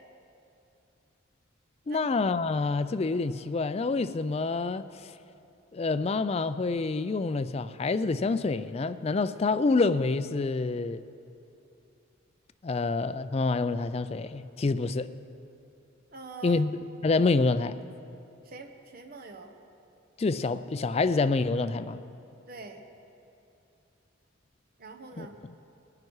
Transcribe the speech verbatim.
那这个有点奇怪，那为什么呃妈妈会用了小孩子的香水呢？难道是她误认为是呃她妈妈用了她的香水？其实不是，因为嗯，她在梦游状态，谁谁梦游？就是小小孩子在梦游状态嘛。对，然后呢？